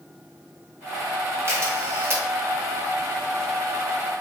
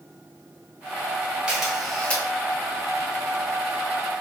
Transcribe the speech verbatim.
(no speech)